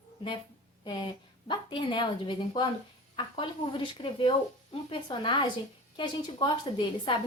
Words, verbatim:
né, é, bater nela de vez em quando, a Colleen Hoover escreveu um personagem que a gente gosta dele, sabe?